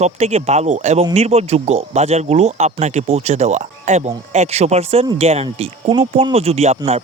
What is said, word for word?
সবথেকে ভালো এবং নির্ভরযোগ্য বাজারগুলো আপনাকে পৌঁছে দেওয়া এবং একশো পার্সেন্ট গ্যারান্টি কোনো পণ্য যদি আপনার